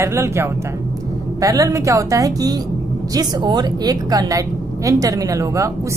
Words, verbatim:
Parallel क्या होता है? पैरेलल में क्या होता है कि जिस ओर एक का नेट एन टर्मिनल होगा उस